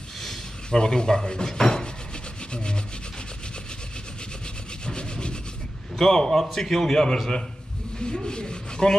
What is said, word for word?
Vai, botei o carro aí. Hmm. Kao, a cik je ovdje jaberze? Ko